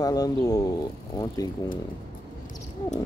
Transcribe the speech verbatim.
Falando ontem com um